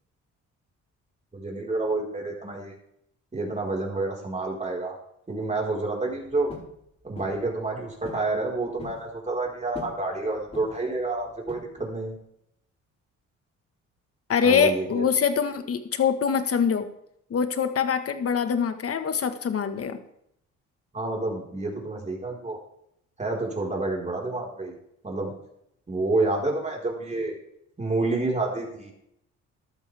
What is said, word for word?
मुझे नहीं लग रहा वो मेरे इतना ये ये इतना वजन वगैरह संभाल पाएगा। क्योंकि मैं सोच रहा था कि जो बाइक है तुम्हारी उसका टायर है वो तो मैंने सोचा था कि यार हाँ गाड़ी का वजन तो उठा ही लेगा आराम से, कोई दिक्कत नहीं। अरे, पर वही है कि उसे तुम छोटू मत समझो। वो छोटा पैकेट बड़ा धमाका है, वो सब संभाल लेगा। हाँ मतलब ये तो तुम्हें सही कहा कि वो है तो छोटा पैकेट बड़ा दिमाग का ही। मतलब वो याद है तुम्हें जब ये मूली की शादी थी,